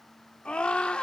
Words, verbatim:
(no speech)